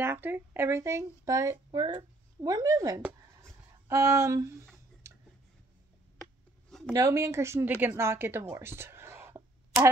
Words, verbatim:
after everything, but we're we're moving. Um, no, me and Christian did not get divorced.